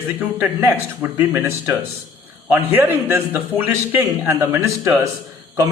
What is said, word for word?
executed next would be ministers. On hearing this, the foolish king and the ministers